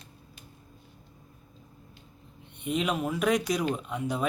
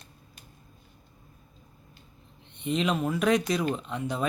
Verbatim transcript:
ஈழம் ஒன்றே தீர்வு. அந்த